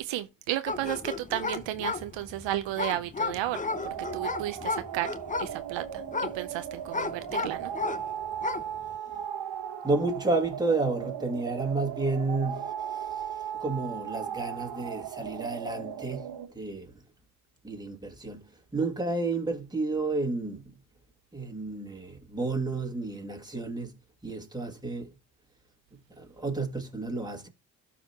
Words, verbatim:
sí, lo que pasa es que tú también tenías entonces algo de hábito de ahorro, porque tú pudiste sacar esa plata y pensaste en cómo invertirla, ¿no? No mucho hábito de ahorro tenía, era más bien como las ganas de salir adelante de, y de inversión. Nunca he invertido en, en eh, bonos ni en acciones y esto hace, otras personas lo hacen.